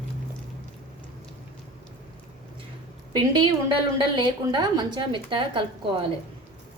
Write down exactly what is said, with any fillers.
పిండి ఉండలు ఉండలు లేకుండా మంచిగా మెత్తగా కలుపుకోవాలి.